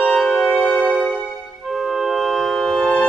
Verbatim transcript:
(no speech)